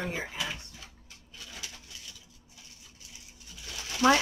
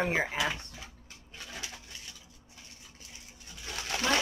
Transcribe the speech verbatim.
from your ass.